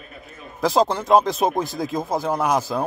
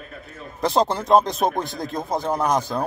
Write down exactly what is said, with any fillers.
Pessoal, quando entrar uma pessoa conhecida aqui, eu vou fazer uma narração.